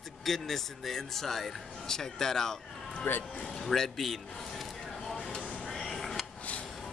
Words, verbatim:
The goodness in the inside. Check that out. Red bean. Red bean.